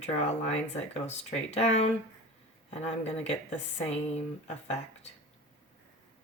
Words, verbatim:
Draw lines that go straight down, and I'm going to get the same effect.